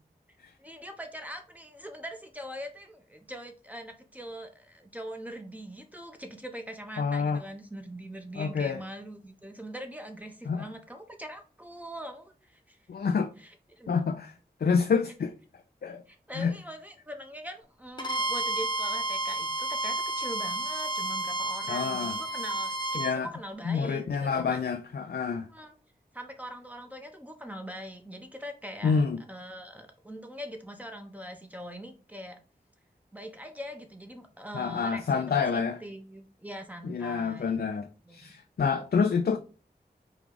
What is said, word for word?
Ini dia pacar aku nih, sementara si cowoknya tuh cowok anak kecil, cowok nerdy gitu, kecil-kecil pakai kacamata gitu Oh, kan, terus nerdy-nerdy yang kayak oke. malu gitu. Sementara dia agresif Hah? banget, "Kamu pacar aku, kamu" Terus terus? Tapi maksudnya senengnya kan, mmm, waktu dia sekolah T K itu, T K itu kecil banget, cuma berapa orang. Jadi Ah, gue kenal, kita ya semua kenal baik muridnya gitu nggak sampai banyak. Heeh. mhm, sampai ke orang tua orang tuanya tuh gue kenal baik. Jadi kita kayak, Hmm. eee, untungnya gitu, maksudnya orang tua si cowok ini kayak baik aja gitu. Jadi, eee, Heeh, responnya tuh santai lah ya. positif, ya Ya santai benar. gitu. Nah terus itu